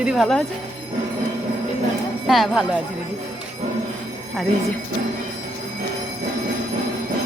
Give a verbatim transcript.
দিদি ভালো আছে? হ্যাঁ ভালো আছে দিদি। আর এই যে